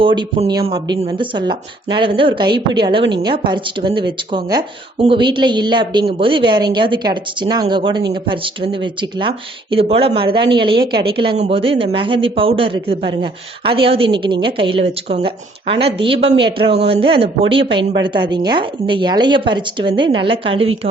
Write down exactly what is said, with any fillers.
கோடி புண்ணியம் அப்படின்னு வந்து சொல்லலாம். அதனால் வந்து ஒரு கைப்பிடி அளவு நீங்கள் பறிச்சுட்டு வந்து வச்சுக்கோங்க. உங்கள் வீட்டில் இல்லை அப்படிங்கும்போது வேறு எங்கேயாவது கிடச்சிச்சின்னா அங்கே கூட நீங்கள் பறிச்சுட்டு வந்து வச்சுக்கலாம். இது போல் மருதாணி இலையே கிடைக்கலங்கும் போது இந்த மெஹந்தி பவுடர் இருக்குது பாருங்கள், அதையாவது இன்றைக்கி நீங்கள் கையில் வச்சுக்கோங்க. ஆனால் தீபம் ஏற்றவங்க வந்து அந்த பொடியை பயன்படுத்தாதீங்க. இந்த இலையை பறிச்சுட்டு வந்து நல்லா கழுவிக்கோங்க.